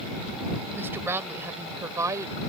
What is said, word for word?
Mister Bradley having provided